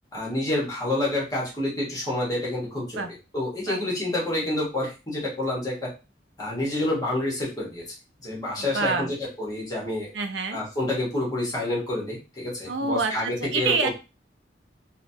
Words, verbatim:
আ নিজের ভালো লাগার কাজগুলিতে একটু সময় দেওয়াটা কিন্তু খুব বাহ! জরুরি। তো এই যে বাহ! এগুলি চিন্তা করে কিন্তু পরে যেটা করলাম যে একটা আ নিজের জন্য বাউন্ডারি সেট করে দিয়েছি। যে বাসায় আসলে এখন বাহ! যেটা করি যে আমি হ্যাঁ, হ্যাঁ। আ ফোনটাকে পুরোপুরি সাইলেন্ট করে দেই। ঠিক আছে? ও বস আচ্ছা, আগে আচ্ছা। থেকে এটাই এরকম